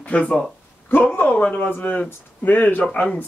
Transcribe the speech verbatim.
Besser. Komm doch, wenn du was willst. Nee, ich hab Angst.